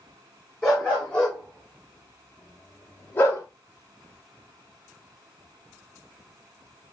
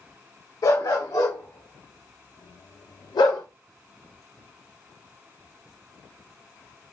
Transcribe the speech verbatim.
(no speech)